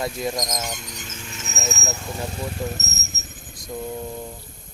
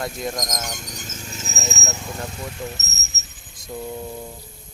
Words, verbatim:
Roger, um, na-vlog ko na po to. So